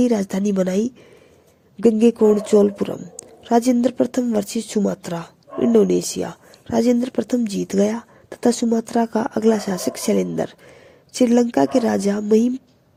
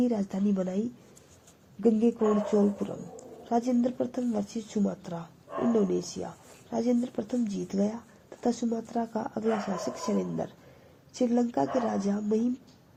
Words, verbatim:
राजधानी बनाई गंगैकोंडचोलपुरम। राजेंद्र प्रथम वर्सेस सुमात्रा, इंडोनेशिया। राजेंद्र प्रथम जीत गया तथा सुमात्रा का अगला शासक शैलेंद्र। श्रीलंका के राजा महिम